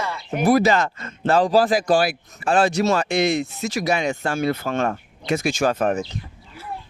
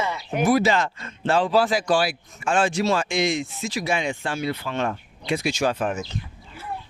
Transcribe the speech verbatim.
Bouddha, la réponse est correcte. Alors dis-moi, et si tu gagnes les cent mille francs là, qu'est-ce que tu vas faire avec?